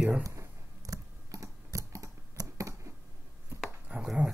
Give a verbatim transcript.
here. I'm gonna